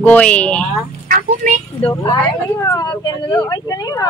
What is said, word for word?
Goy. Aku nih. Doa. Ayo, kan dulu. Oi, kan